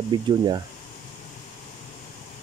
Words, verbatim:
video niya.